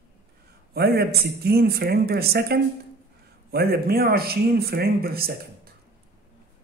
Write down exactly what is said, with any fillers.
ولا بستين فريم بير سكند ولا بمية وعشرين فريم بير سكند.